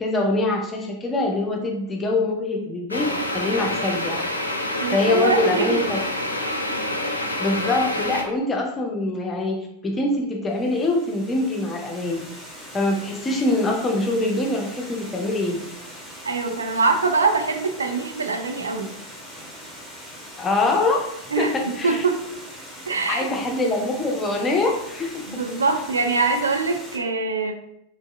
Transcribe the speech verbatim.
كذا اغنيه على الشاشه كده اللي هو تدي جو مبهج للبيت تخلينا نشجع. فهي برضه الاغاني كانت بالظبط. لا وانت اصلا يعني بتنسي انت بتعملي ايه وتندمجي مع الاغاني، فما بتحسيش ان اصلا بشغل البيت ولا بتحسي انت بتعملي ايه. ايوه كان عارفه بقى بحب التلميح في الاغاني قوي. اه عايزه حد يلمح لك باغنيه بالظبط. يعني عايزه اقول لك